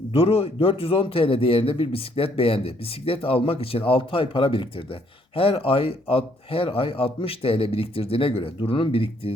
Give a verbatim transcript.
Duru dört yüz on T L değerinde bir bisiklet beğendi. Bisiklet almak için altı ay para biriktirdi. Her ay her ay altmış T L biriktirdiğine göre Duru'nun biriktirdiği